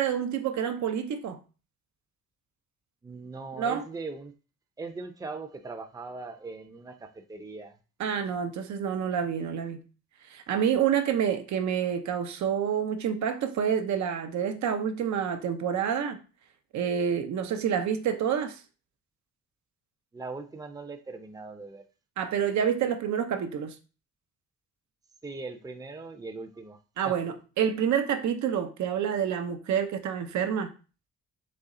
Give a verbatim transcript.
De un tipo que era un político, No, es ¿no? de un, es de un chavo que trabajaba en una cafetería. Ah, no, entonces no, no la vi, no la vi. A mí una que me, que me causó mucho impacto fue de la, de esta última temporada. Eh, no sé si las viste todas. La última no la he terminado de ver. Ah, pero ya viste los primeros capítulos. Sí, el primero y el último. Ah, bueno, el primer capítulo que habla de la mujer que estaba enferma.